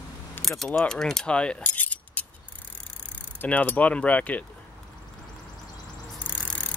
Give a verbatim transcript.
got the lock ring tight, and now the bottom bracket